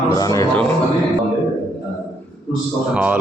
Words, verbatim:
granite hall